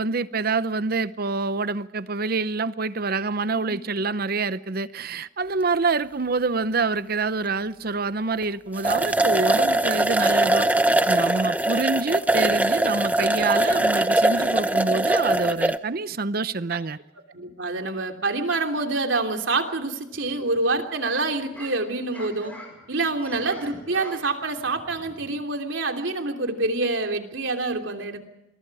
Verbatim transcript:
வந்து இப்ப ஏதாவது வந்து இப்போ உடம்புக்கு இப்போ வெளியிலலாம் போயிட்டு வராங்க. மன உளைச்சல்லாம் நெறையா இருக்குது. அந்த மாரிலாம் இருக்கும்போது வந்து அவருக்கு ஏதாவது ஒரு அல்சரோ அந்த மாரி இருக்கும்போது, அவருக்கு உடம்புக்கு எது நல்லதோ, நம்ம புரிஞ்சு, தெரிஞ்சு நம்ம கையால அவங்களுக்கு செஞ்சு குடுக்கும்போது, அது ஒரு தனி சந்தோஷம் தாங்க. கண்டிப்பா, கண்டிப்பா. அத நம்ம பரிமாறும்போது, அத அவங்க சாப்பிட்டு ருசிச்சு, ஒரு வார்த்தை நல்லா இருக்கு அப்டின்னும்போதும், இல்ல அவங்க நல்லா திருப்தியா அந்த சாப்பாட சாப்ட்டாங்கன்னு தெரியும்போதுமே, அதுவே நம்மளுக்கு ஒரு பெரிய வெற்றியா தான் இருக்கும் அந்த இடத்